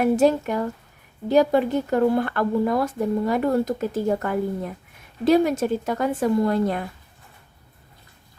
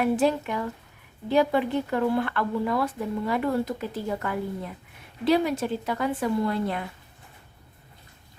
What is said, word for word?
Dan jengkel, dia pergi ke rumah Abu Nawas dan mengadu untuk ketiga kalinya. Dia menceritakan semuanya.